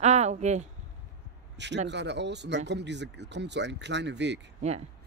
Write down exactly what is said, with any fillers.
Ah, okay. Ein Stück dann, geradeaus und dann ja. kommt, diese, kommt so ein kleiner Weg. Ja.